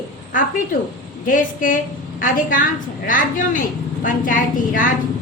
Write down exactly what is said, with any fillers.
अपितु देश के अधिकांश राज्यों में पंचायती राज